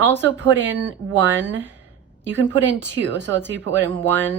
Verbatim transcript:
also put in one, you can put in two. So let's say you put in one